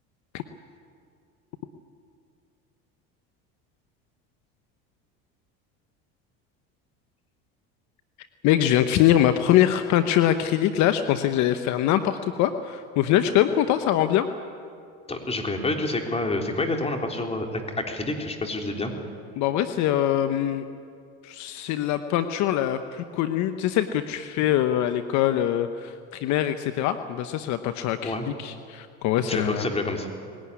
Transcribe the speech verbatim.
Mec, je viens de finir ma première peinture acrylique là, je pensais que j'allais faire n'importe quoi. Mais au final, je suis quand même content, ça rend bien. Attends, je connais pas du tout, c'est quoi, euh, c'est quoi exactement la peinture euh, ac- acrylique? Je sais pas si je dis bien. Bon, en vrai, c'est euh, c'est la peinture la plus connue, tu sais, celle que tu fais euh, à l'école euh, primaire, et cetera. Bah, ça, c'est la peinture Ouais. acrylique. Donc, en vrai, Je c'est savais pas que ça euh, s'appelait comme ça.